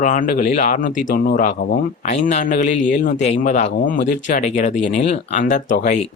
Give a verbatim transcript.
ஆண்டுகளில் அறுநூற்றி தொண்ணூறாகவும் ஐந்து ஆண்டுகளில் எழுநூற்றி ஐம்பதாகவும் முதிர்ச்சி அடைகிறது எனில் அந்த தொகை